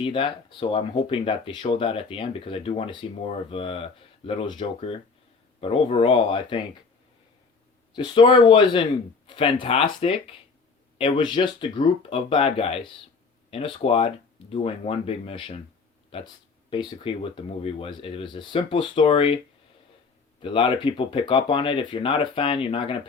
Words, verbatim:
see that, so I'm hoping that they show that at the end, because I do want to see more of uh, Little's Joker. But overall, I think the story wasn't fantastic. It was just a group of bad guys in a squad doing one big mission. That's basically what the movie was. It was a simple story. A lot of people pick up on it. If you're not a fan, you're not going to